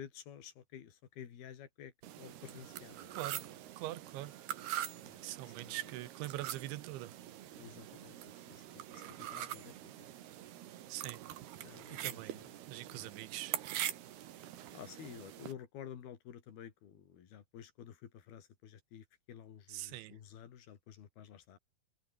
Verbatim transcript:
só, só, quem, só quem viaja é que pode presenciar. Claro, claro, claro. São momentos que, que lembramos a vida toda. Sim. E também, imagino com os amigos. Ah, sim, eu, eu recordo-me na altura também que eu- já depois, quando eu fui para a França, depois já tive, fiquei lá uns, uns, Sim. uns anos, já depois os meus pais lá estavam.